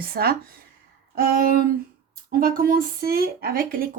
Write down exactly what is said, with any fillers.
ça. Euh, on va commencer avec les